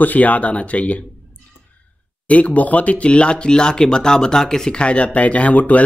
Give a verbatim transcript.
कुछ याद आना चाहिए। एक बहुत ही चिल्ला चिल्ला के बता बता के सिखाया जाता है, चाहे वो ट्वेल्थ